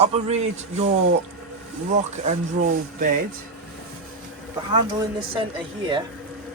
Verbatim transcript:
operate your rock and roll bed. The handle in the center here